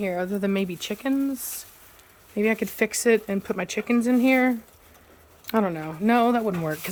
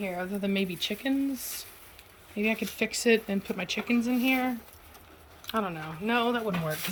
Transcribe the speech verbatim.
here other than maybe chickens. Maybe I could fix it and put my chickens in here. I don't know. No, that wouldn't work.